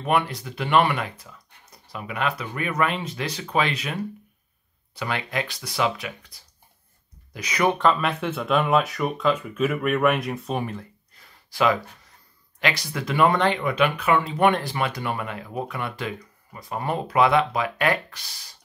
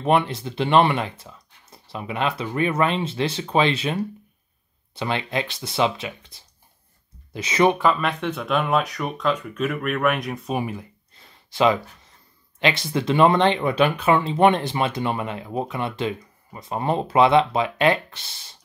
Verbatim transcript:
want is the denominator. So I'm going to have to rearrange this equation to make x the subject. There's shortcut methods. I don't like shortcuts. We're good at rearranging formulae. So x is the denominator. I don't currently want it as my denominator. What can I do? Well, if I multiply that by x,